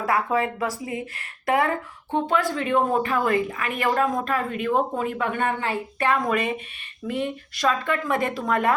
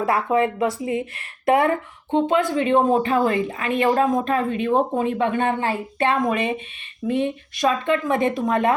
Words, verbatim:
दाखवत बसली तर खूपच व्हिडिओ मोठा होईल आणि एवढा मोठा व्हिडिओ कोणी बघणार नाही. त्यामुळे मी शॉर्टकटमध्ये तुम्हाला